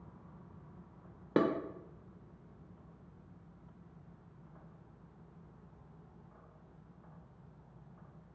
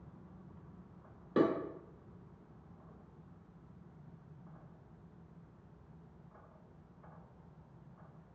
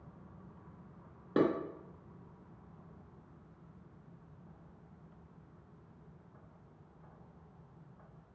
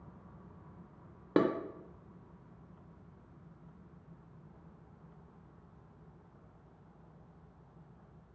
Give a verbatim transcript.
(no speech)